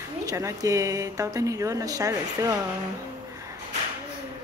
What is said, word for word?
chả nói chê tao tới đi rửa nó sai rồi xưa